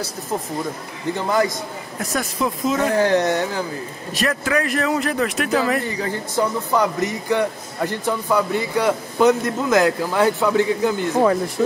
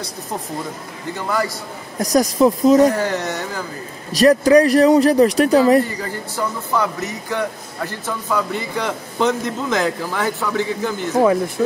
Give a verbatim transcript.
de fofura, diga mais. Essas fofuras. É, meu amigo. G três, G um, G dois, tem meu também. Amigo, a gente só não fabrica, a gente só não fabrica pano de boneca, mas a gente fabrica camisa. Olha, show.